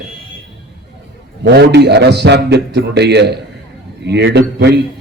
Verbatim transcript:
மோடி அரசாங்கத்தினுடைய எடுப்பை